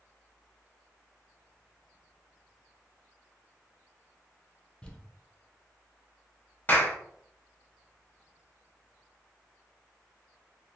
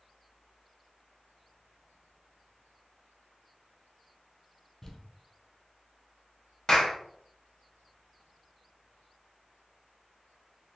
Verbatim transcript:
(no speech)